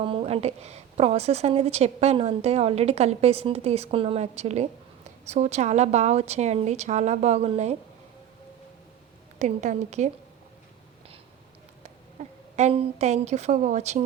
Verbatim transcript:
అంటే ప్రాసెస్ అనేది చెప్పాను అంతే. ఆల్రెడీ కలిపేసింది తీసుకున్నాం యాక్చువల్లీ. సో చాలా బాగా వచ్చాయండి, చాలా బాగున్నాయి తినటానికి. And thank you for watching.